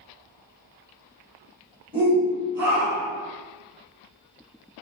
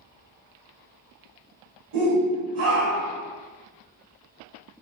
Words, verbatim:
(no speech)